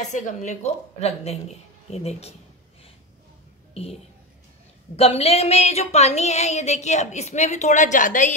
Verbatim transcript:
ऐसे गमले को रख देंगे। ये देखिए, ये गमले में जो पानी है ये देखिए, अब इसमें भी थोड़ा ज्यादा ही